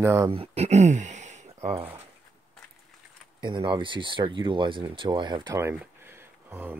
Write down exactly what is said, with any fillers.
Um, uh, and then obviously start utilizing it until I have time. Um,